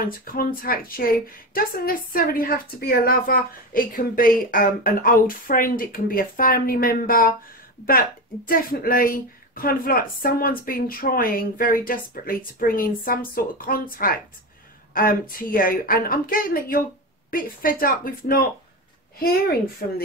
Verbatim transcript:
to contact you. Doesn't necessarily have to be a lover. It can be um, an old friend, it can be a family member, but definitely kind of like someone's been trying very desperately to bring in some sort of contact um, to you, and I'm getting that you're a bit fed up with not hearing from